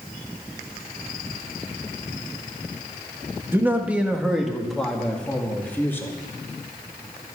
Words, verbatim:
Do not be in a hurry to reply by a formal refusal.